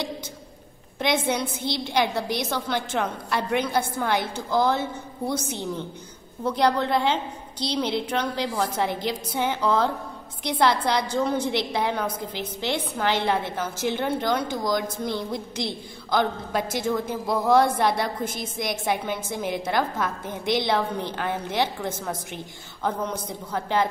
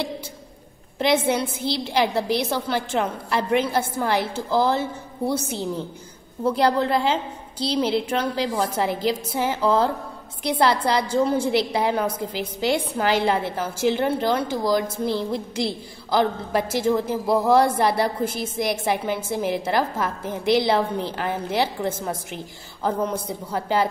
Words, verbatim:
With presents heaped at the base of my trunk, I bring a smile to all who see me. वो क्या बोल रहा है कि मेरे ट्रंक पे बहुत सारे गिफ्ट्स हैं और इसके साथ साथ जो मुझे देखता है मैं उसके फेस पे स्माइल ला देता हूँ. Children run towards me with Glee. और बच्चे जो होते हैं बहुत ज्यादा खुशी से एक्साइटमेंट से मेरे तरफ भागते हैं. दे love me, I am there Christmas tree. और वो मुझसे बहुत प्यार